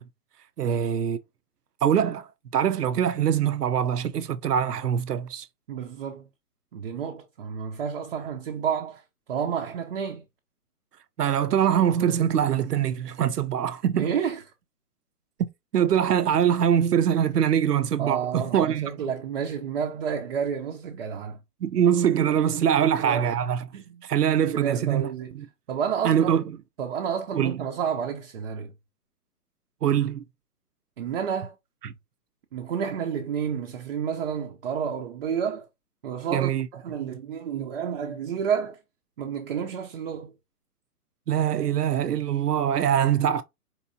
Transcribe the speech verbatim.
آه، او لا، انت عارف لو كده احنا لازم نروح مع بعض، عشان افرض طلع علينا حيوان مفترس. بالظبط، دي نقطة، فما ينفعش أصلا إحنا نسيب بعض طالما إحنا اتنين. لا، لو طلع علينا حيوان مفترس هنطلع احنا الاتنين نجري وهنسيب بعض. إيه؟ لو طلع حي- علينا حيوان مفترس احنا الاتنين هنجري وهنسيب بعض. آه شكلك ماشي بمبدأ جري نص الجدعنة. نص كده انا بس، لا اقول لك حاجه ماشي يعني. خلينا نفرض يا يا سيدي ان فوزي. طب أنا انا أصلا بقول- طب أنا أصلا ممكن قول أصعب عليك السيناريو. قول لي. إن أنا نكون إحنا الاتنين مسافرين مثلا قارة أوروبية، ويصادف جميل. إحنا الاتنين اللي وقعنا على الجزيرة ما بنتكلمش نفس اللغة. لا اله الا الله، يعني تع-